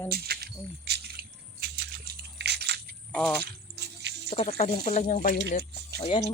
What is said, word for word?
Oh. So, katapanin ko lang yung violet. O yan.